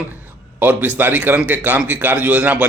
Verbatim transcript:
और विस्तारीकरण के काम की कार्य योजना